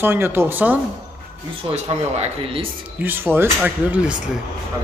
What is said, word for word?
to'qsonga to'qson. yuz foiz hamyoq akryl list. yuz foiz akryl listli.